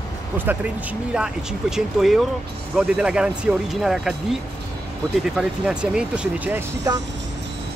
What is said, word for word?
costa tredicimilacinquecento euro, gode della garanzia Original acca di, potete fare il finanziamento se necessita.